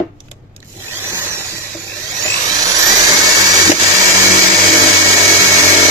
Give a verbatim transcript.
(no speech)